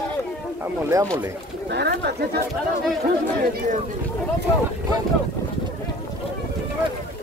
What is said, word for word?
Amole, amole.